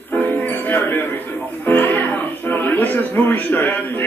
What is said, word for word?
This is movie stars.